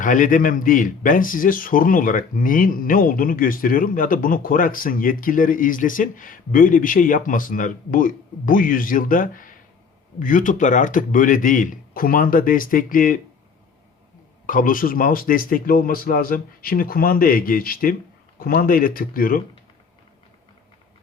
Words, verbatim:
halledemem değil. Ben size sorun olarak neyin ne olduğunu gösteriyorum ya da bunu Korax'ın yetkilileri izlesin. Böyle bir şey yapmasınlar. Bu bu yüzyılda YouTube'lar artık böyle değil. Kumanda destekli, kablosuz mouse destekli olması lazım. Şimdi kumandaya geçtim. Kumanda ile tıklıyorum.